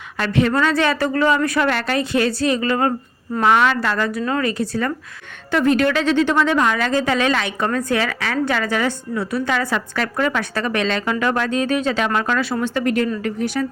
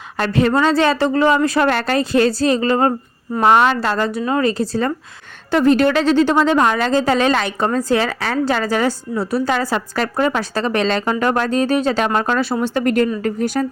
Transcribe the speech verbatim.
আর ভেবো না যে এতগুলো আমি সব একাই খেয়েছি, এগুলো আমার মা আর দাদার জন্যও রেখেছিলাম। তো ভিডিওটা যদি তোমাদের ভালো লাগে তাহলে লাইক কমেন্ট শেয়ার অ্যান্ড যারা যারা নতুন তারা সাবস্ক্রাইব করে পাশে থাকা বেল আইকনটাও বাজিয়ে দিও, যাতে আমার করা সমস্ত ভিডিও নোটিফিকেশান